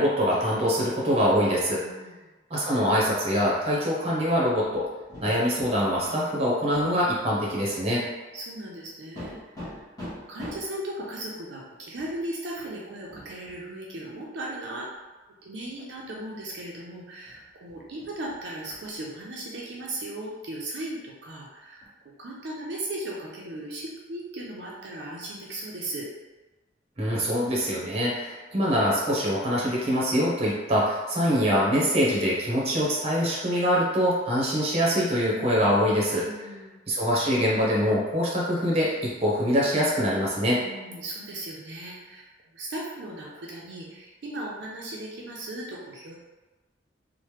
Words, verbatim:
ロボットが担当することが多いです。朝の挨拶や体調管理はロボット、悩み相談はスタッフが行うのが一般的ですね。そうなんですね。患者さんとか家族が気軽にスタッフに声をかけられる雰囲気がもっとあるなってね、いいなと思うんですけれども、こう今だったら少しお話できますよっていうサインとか、こう簡単なメッセージをかける仕組みっていうのもあったら安心できそうです。うん、そうですよね。今なら少しお話できますよといったサインやメッセージで気持ちを伝える仕組みがあると安心しやすいという声が多いでうす。ん、忙しい現場でもこうした工夫で一歩踏み出しやすくなりますね。うん、そうですよね。スタッフの名札に今お話できますとこう